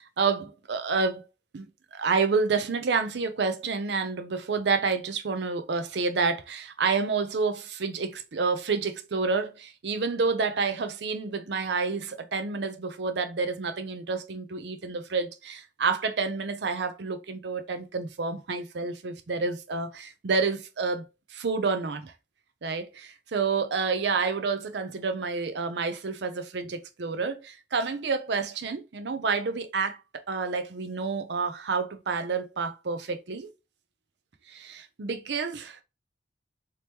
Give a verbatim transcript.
Uh, uh, I will definitely answer your question, and before that, I just want to uh, say that I am also a fridge ex- uh, fridge explorer. Even though that I have seen with my eyes uh, ten minutes before that there is nothing interesting to eat in the fridge. After ten minutes, I have to look into it and confirm myself if there is uh, there is uh, food or not. Right. So uh, yeah, I would also consider my uh, myself as a fridge explorer. Coming to your question, you know, why do we act uh, like we know uh, how to parallel park perfectly? Because